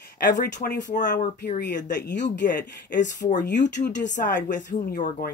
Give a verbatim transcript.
Every twenty-four hour period that you get is for you to decide with whom you're going